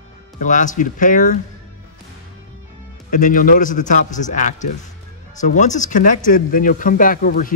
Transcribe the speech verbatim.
It'll ask you to pair, and then you'll notice at the top it says active. So once it's connected, then you'll come back over here.